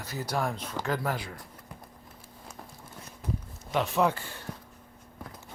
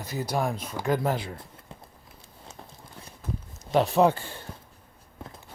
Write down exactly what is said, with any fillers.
a few times for good measure. The fuck?